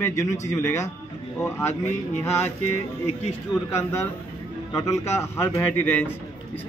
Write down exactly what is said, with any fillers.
में जेन्युइन चीज़ मिलेगा और आदमी यहाँ आके एक ही स्टोर का अंदर टोटल का हर वैरायटी रेंज